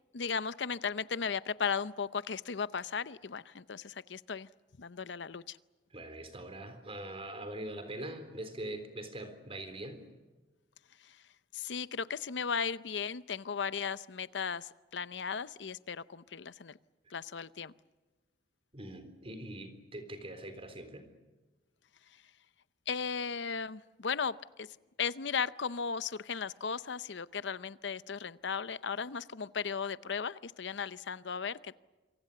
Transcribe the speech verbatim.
digamos que mentalmente me había preparado un poco a que esto iba a pasar y, y bueno, entonces aquí estoy dándole a la lucha. Bueno, ¿y hasta ahora ha, ha valido la pena? ¿Ves que, ves que va a ir bien? Sí, creo que sí me va a ir bien. Tengo varias metas planeadas y espero cumplirlas en el plazo del tiempo. Mm, ¿Y, y te, te quedas ahí para siempre? Eh, bueno, es, es mirar cómo surgen las cosas, si veo que realmente esto es rentable. Ahora es más como un periodo de prueba y estoy analizando a ver qué